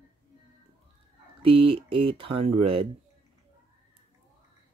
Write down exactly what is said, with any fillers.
T eight hundred